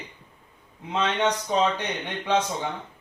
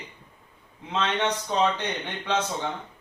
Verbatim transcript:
minus cot A नहीं plus होगा ना,